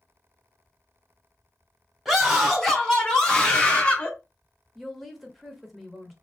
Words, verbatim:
Oh, God! Ah! You'll leave the proof with me, won't you?